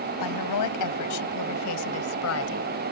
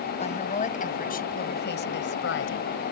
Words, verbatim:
An heroic effort she pulled her face away from Bridie.